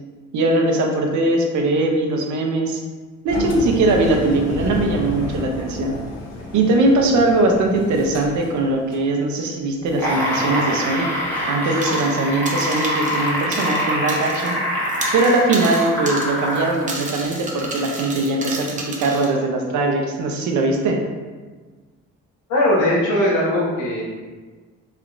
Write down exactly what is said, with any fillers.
Y ahora les aporté, esperé, vi los memes. De hecho, ni siquiera vi la película, no me llamó mucho la atención. Y también pasó algo bastante interesante con lo que es, no sé si viste las animaciones de Sonic. Antes de su lanzamiento, Sonic tenía un personaje en live action, pero al final pues, lo cambiaron completamente porque la gente ya empezó a criticarlo desde los trailers. No sé si lo viste. Claro, de hecho era algo que